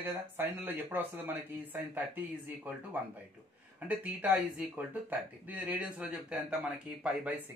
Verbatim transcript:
కదా sin లో ఎప్పుడు వస్తుంది మనకి sin thirty is equal to one by two అంటే theta is equal to thirty. దీని రేడియన్స్ లో చెప్తే ఎంత మనకి pi by six